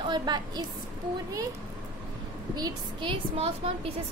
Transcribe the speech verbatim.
और इस पूरे बीट्स के स्मॉल स्मॉल पीसेस